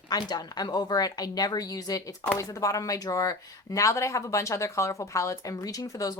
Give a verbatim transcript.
I'm done. I'm over it. I never use it. It's always at the bottom of my drawer. Now that I have a bunch of other colorful palettes, I'm reaching for those